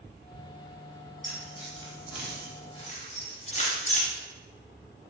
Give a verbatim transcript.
(no speech)